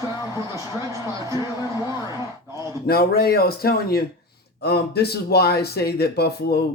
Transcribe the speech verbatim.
Now, Ray, I was telling you, um, this is why I say that Buffalo